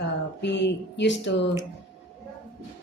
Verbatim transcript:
uh, we used to